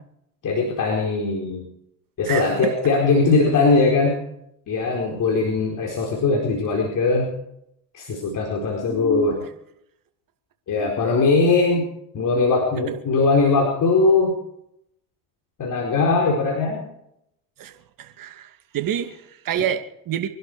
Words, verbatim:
jadi petani. Biasalah tiap tiap game itu jadi petani ya kan. Dia ngumpulin resource itu nanti dijualin ke sultan-sultan tersebut. Ya, farming, ngeluangin waktu, ngeluangin waktu, tenaga, ibaratnya. Jadi kayak jadi